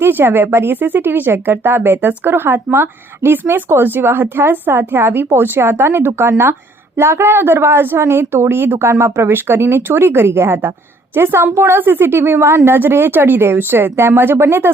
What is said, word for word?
તે જ્યાં વેપારીએ સીસીટીવી ચેક કરતા બે તસ્કરો હાથમાં ડિસ્મિસ કોસ જેવા હથિયાર સાથે આવી પહોંચ્યા હતા અને દુકાનના લાકડાના દરવાજાને તોડી દુકાનમાં પ્રવેશ કરીને ચોરી કરી ગયા હતા, જે સંપૂર્ણ સીસીટીવીમાં નજરે ચડી રહ્યું છે. તેમજ બંને